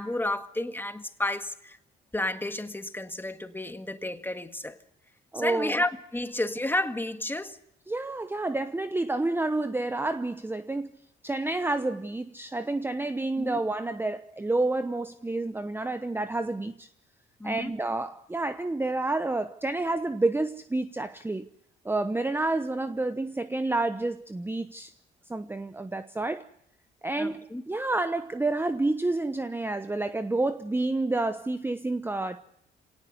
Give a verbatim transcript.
bamboo rafting and spice plantations is considered to be in the Tekar itself. So then we have Oh, beaches. You have beaches. yeah, yeah, definitely. Tamil Nadu, there are beaches. I think Chennai has a beach. I think Chennai being the one at the lowermost place in Tamil Nadu, I think that has a beach. And Mm-hmm. uh, yeah, I think there are. Uh, Chennai has the biggest beach actually. Uh, Marina is one of the I think second largest beach, something of that sort. And Okay. yeah, like there are beaches in Chennai as well. Like uh, both being the sea facing uh,